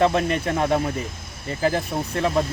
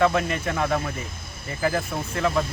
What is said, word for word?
बनण्याच्या नादामध्ये एखाद्या संस्थेला बदनाम